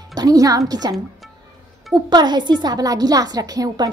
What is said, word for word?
तनी यहाँ किचन में ऊपर है शीशा वाला गिलास रखे हैं ऊपर